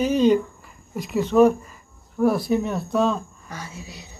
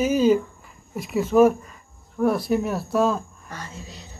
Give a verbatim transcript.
Es que sos, sos así, me está. Ah, de veras.